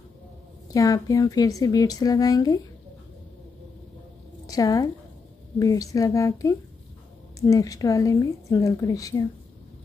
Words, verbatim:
यहाँ पे हम फिर से बीड्स लगाएंगे। चार बीड्स लगा के नेक्स्ट वाले में सिंगल क्रोशिया।